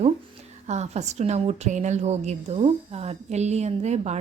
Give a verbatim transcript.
first ನಾವು ಟ್ರೈನಲ್ಲಿ ಹೋಗಿದ್ದು ಎಲ್ಲಿ ಅಂದರೆ